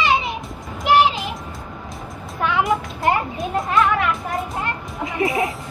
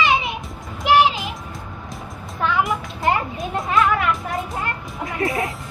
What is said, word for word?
शाम है, दिन है और आठ तारीख है।